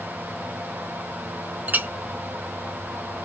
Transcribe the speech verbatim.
(no speech)